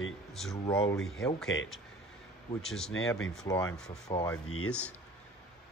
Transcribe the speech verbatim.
The Ziroli Hellcat, which has now been flying for five years.